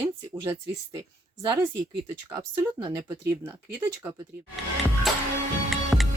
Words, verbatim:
ялинці уже цвісти. Зараз їй квіточка абсолютно не потрібна. Квіточка потрібна.